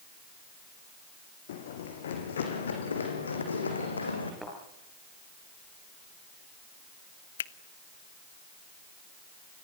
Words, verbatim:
(no speech)